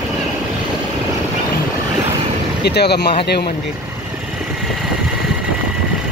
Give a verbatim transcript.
इथे बघा महादेव मंदिर.